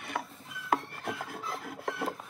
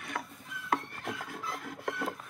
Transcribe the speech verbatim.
(no speech)